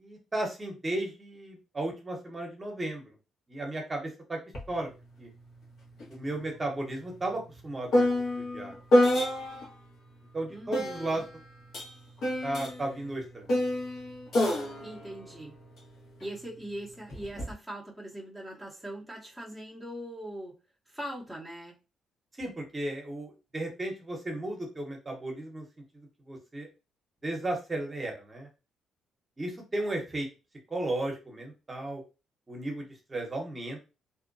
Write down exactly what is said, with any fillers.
E tá assim desde a última semana de novembro. E a minha cabeça tá que estoura, porque o meu metabolismo estava acostumado com esse nível de água. Então de todos os Uhum. lados tá tá vindo o estresse. Entendi. E esse e esse e essa falta, por exemplo, da natação tá te fazendo falta, né? Sim, porque o de repente você muda o teu metabolismo no sentido que você desacelera, né. Isso tem um efeito psicológico, mental, o nível de estresse aumenta.